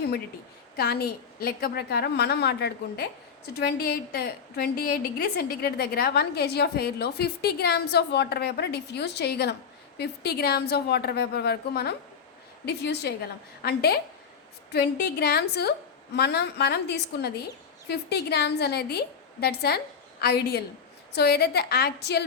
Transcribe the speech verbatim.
Humidity. కానీ లెక్క ప్రకారం మనం మాట్లాడుకుంటే so twenty eight twenty eight degree centigrade దగ్గర one KG of ఎయిర్లో fifty grams of water vapour diffuse చేయగలం. Fifty grams of water vapour వరకు మనం డిఫ్యూజ్ చేయగలం. అంటే ట్వంటీ గ్రామ్స్ మనం మనం తీసుకున్నది, ఫిఫ్టీ గ్రామ్స్ అనేది దట్స్ అన్ ఐడియల్. సో ఏదైతే యాక్చువల్